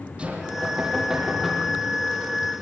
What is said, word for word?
(no speech)